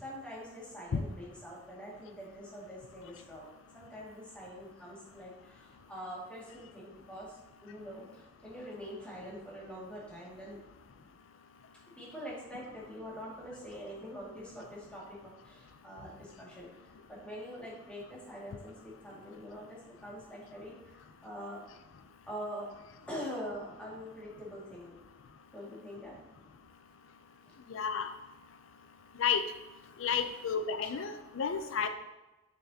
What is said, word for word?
Sometimes this silence breaks out when I feel that this or this thing is wrong. Sometimes this silence comes like a stressful thing because you know when you remain silent for a longer time, then people expect that you are not going to say anything on this or this topic of uh, discussion. But when you like break the silence and speak something, you know, this becomes like very uh, uh, unpredictable thing. Don't you think that? Yeah, right. Like uh, when when silence